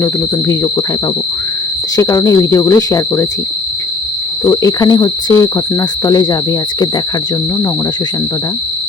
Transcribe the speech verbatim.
নতুন নতুন ভিডিও কোথায় পাবো, তো সে কারণে এই ভিডিওগুলো শেয়ার করেছি। তো এখানে হচ্ছে ঘটনাস্থলে যাবে আজকে দেখার জন্য নোংরা সুশান্তদা।